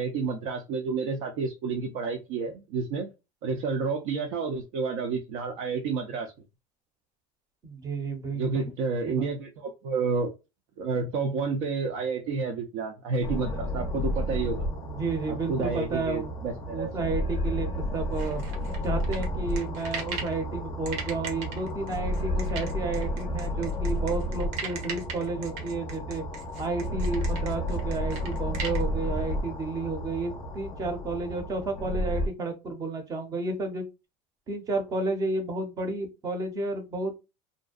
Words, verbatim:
I I T Madras में जो मेरे साथी स्कूलिंग की पढ़ाई की है, जिसने और एक साल ड्रॉप लिया था और उसके बाद अभी फिलहाल आई आई टी मद्रास में, जी जी जो कि इंडिया के टॉप टॉप वन पे आई आई टी है अभी फिलहाल, आई आई टी मद्रास। आपको तो पता ही होगा। जी जी बिल्कुल पता है। उस आई आई टी के लिए तो सब चाहते हैं कि मैं उस आई आई टी में पहुंच जाऊँ। ये दो तीन आई आई टी कुछ ऐसी आई आई टी हैं जो कि बहुत लोग के पुलिस कॉलेज होती है, जैसे आई आई टी मद्रास हो गया, आई आई टी बॉम्बे हो गई, आई आई टी दिल्ली हो गई, ये तीन चार कॉलेज, और चौथा college I I T Kharagpur बोलना चाहूँगा। ये सब जो तीन चार कॉलेज है, ये बहुत बड़ी कॉलेज है और बहुत